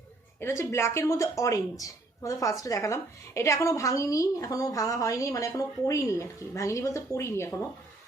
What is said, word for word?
এটা হচ্ছে ব্ল্যাকের মধ্যে অরেঞ্জ, আমাদের ফার্স্টে দেখালাম। এটা এখনও ভাঙিনি, এখনও ভাঙা হয়নি, মানে এখনও পরিনি আর কি, ভাঙিনি বলতে পরিনি এখনও।